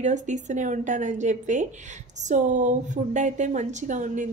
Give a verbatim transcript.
Videos తీస్తూనే ఉంటానని చెప్పి. So food అయితే మంచిగా ఉంది.